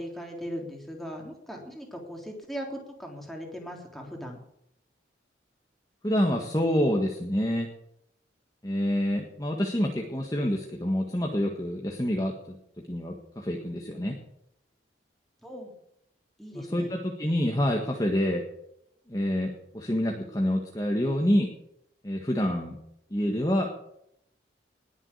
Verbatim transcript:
行かれてるんですが、なんか何かこう節約とかもされてますか？普段。普段はそうですね。ええ、まあ、私今結婚してるんですけども、妻とよく休みがあった時にはカフェ行くんですよね。お、いいまあ、そういったですね。時に、はい、カフェで、ええ、惜しみなく金を使えるように、ええ、普段家では